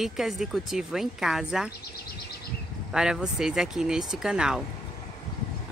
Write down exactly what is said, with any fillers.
Dicas de cultivo em casa para vocês aqui neste canal.